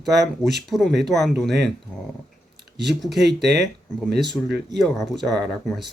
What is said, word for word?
그다음 오십 퍼센트 매도 한도는 어, 이십구 케이 때 한번 매수를 이어가 보자라고 말씀.